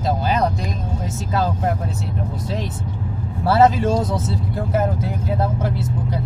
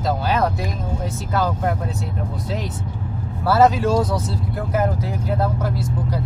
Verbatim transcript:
Então ela tem esse carro que vai aparecer aí pra vocês. Maravilhoso, o Civic que eu quero ter. Eu queria dar um pra minha esposa.